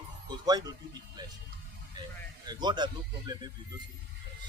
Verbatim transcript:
Because why don't we eat flesh? Uh, right. uh, God has no problem if we don't eat flesh.